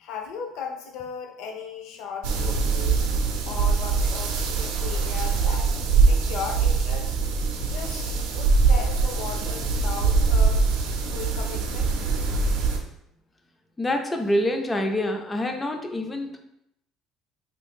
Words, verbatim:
Have you considered any short courses or workshops in areas that fit your interest? This would test the waters without a full commitment. That's a brilliant idea. I had not even